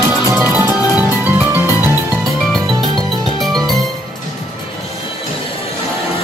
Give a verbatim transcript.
(no speech)